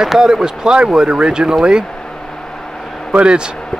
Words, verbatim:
I thought it was plywood originally, but it's